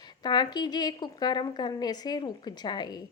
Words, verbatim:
ताकि ये कुकर्म करने से रुक जाए।